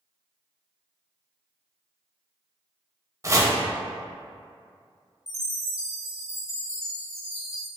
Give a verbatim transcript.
(no speech)